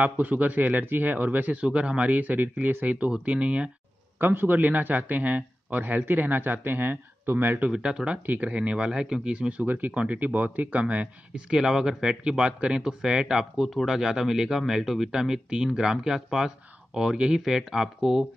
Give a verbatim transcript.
आपको शुगर से एलर्जी है और वैसे शुगर हमारी शरीर के लिए सही तो होती नहीं है, कम शुगर लेना चाहते हैं और हेल्थी रहना चाहते हैं तो मेल्टोविटा थोड़ा ठीक रहने वाला है, क्योंकि इसमें शुगर की क्वांटिटी बहुत ही कम है। इसके अलावा अगर फैट की बात करें तो फैट आपको थोड़ा ज़्यादा मिलेगा मेल्टोविटा में, तीन ग्राम के आसपास, और यही फैट आपको